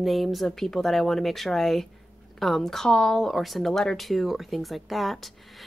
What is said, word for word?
names of people that I want to make sure I um, call or send a letter to or things like that.